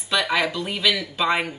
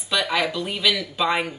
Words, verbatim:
but I believe in buying